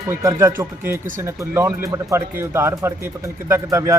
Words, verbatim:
ਕੋਈ ਕਰਜ਼ਾ ਚੁੱਕ ਕੇ, ਕਿਸੇ ਨੇ ਕੋਈ ਲੋਨ ਲਿਮਟ ਫੜ ਕੇ, ਉਧਾਰ ਫੜ ਕੇ, ਪਤਾ ਨਹੀਂ ਕਿੱਦਾਂ ਕਿੱਦਾਂ ਵਿਆਹ